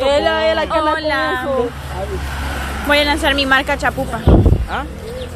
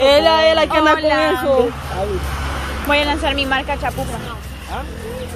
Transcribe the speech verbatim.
Era, era, que Hola. Voy a lanzar mi marca Chapupa. ¿Ah?